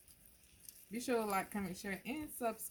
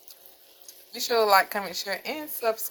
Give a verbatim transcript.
Be sure to like, comment, share, and subscribe.